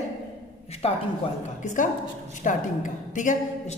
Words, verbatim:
Starting coil का, किसका? Starting का, ठीक है।